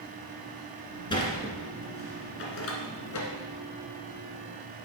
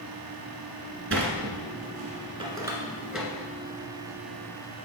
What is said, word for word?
(no speech)